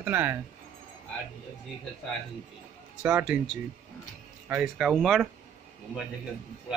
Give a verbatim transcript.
कितना है? साठ इंची। साठ इंची। और इसका उम्र उम्र देखिए